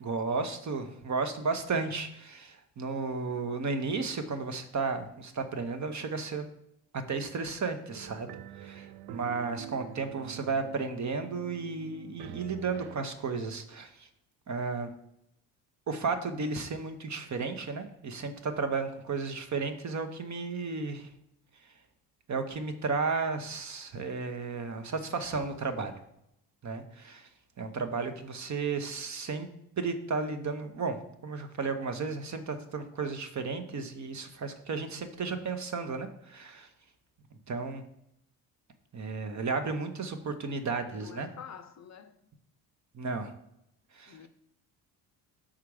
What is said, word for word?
Gosto, gosto bastante. No, no início, quando você está você tá aprendendo, chega a ser até estressante, sabe? Mas com o tempo você vai aprendendo e, e- e lidando com as coisas. Ah, o fato dele ser muito diferente, né? E sempre estar trabalhando com coisas diferentes é o que me, é o que me traz é, satisfação no trabalho, né? É um trabalho que você sempre está lidando. Bom, como eu já falei algumas vezes, né, sempre está tratando com coisas diferentes e isso faz com que a gente sempre esteja pensando, né? Então, é, ele abre muitas Não oportunidades, é né? fácil, né? Não.